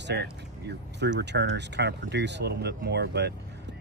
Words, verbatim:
Your three returners kind of produce a little bit more, but